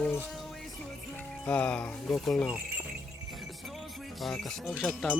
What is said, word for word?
हा गोकुळ नाव पहा कसं बघू शकता.